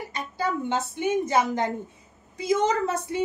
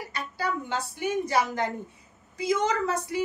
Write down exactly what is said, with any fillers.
একটা muslin Jamdani, pure muslin